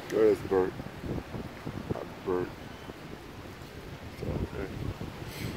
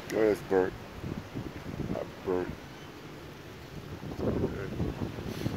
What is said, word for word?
Go ahead, Bert. I'm Bert. Okay.